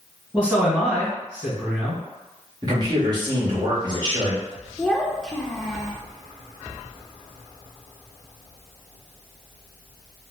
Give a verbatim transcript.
Well, so am I, said Bruno. The computer seemed to work as it should. Your turn.